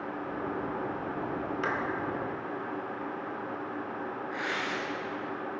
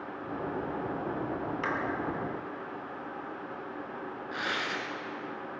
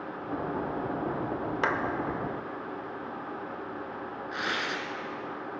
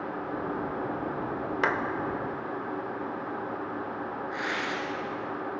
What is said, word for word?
(no speech)